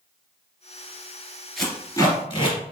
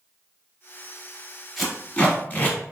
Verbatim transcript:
(no speech)